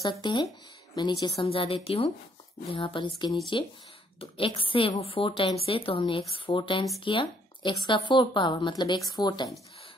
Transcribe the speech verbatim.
सकते हैं। मैं नीचे समझा देती हूँ, यहाँ पर इसके नीचे तो x से वो फोर टाइम्स है तो हमने x फोर टाइम्स किया, x का फोर पावर मतलब x फोर टाइम्स,